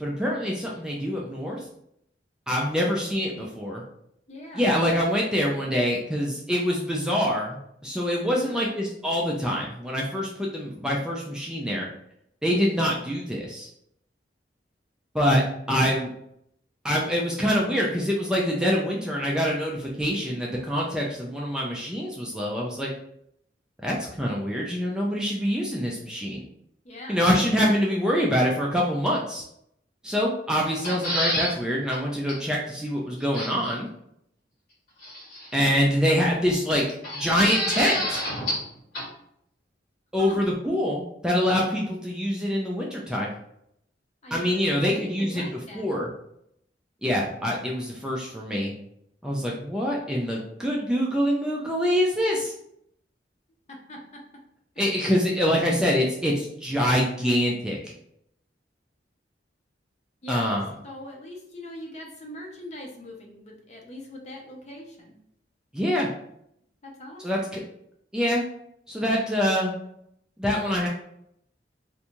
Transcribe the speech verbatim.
but apparently it's something they do up north. I've never seen it before. Yeah. Yeah, like I went there one day because it was bizarre. So it wasn't like this all the time. When I first put the, my first machine there, they did not do this. But I, I it was kind of weird because it was like the dead of winter and I got a notification that the context of one of my machines was low. I was like, that's kind of weird. You know, nobody should be using this machine. Yeah. You know, I shouldn't have to be worried about it for a couple months. So obviously I was like, all right, that's weird. And I went to go check to see what was going on. And they had this like giant tent over the pool that allowed people to use it in the wintertime. I, I mean, you know, they could use it before. Yeah, I, it was the first for me. I was like, what in the good googly moogly is this? Because, it, it, like I said, it's it's gigantic. Yeah, um, so at least, you know, you got some merchandise moving, with at least with that location. Yeah. That's awesome. So that's, yeah, so that, uh, that one I